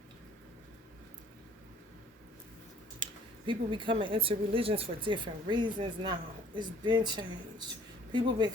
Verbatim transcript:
People be coming into religions for different reasons now. It's been changed. People been